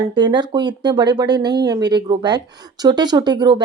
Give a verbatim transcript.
container कोई इतने बड़े-बड़े नहीं है मेरे ग्रो बैग, छोटे-छोटे ग्रो बैग